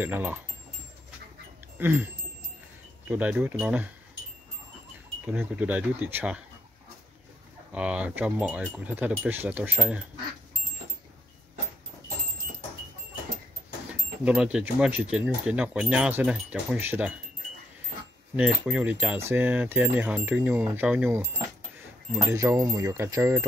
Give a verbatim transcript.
เสร็จแล้วหรอตัวใดด้วยตัวน้องนะตัวนี้กูตัวใดด้วยติดชาอ่าจอมหมอยกูถ้าถ้าจะเป็นตัวใช่ตัวน้องเจ็ดจุดมันchỉเจ็ดอยู่เจ็ดนักกว่าหน้าใช่ไหมจากคนสิดาเนี่ยพวกอยู่ในจ่าเส้นเทียนนี่หันถึงอยู่เจ้าอยู่หมุนได้เจ้าหมุนอยู่กับเจ้า